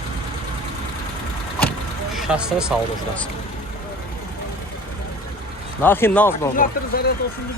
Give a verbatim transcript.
Şahsına sağ ol şurası. Nakhin nazım oldu.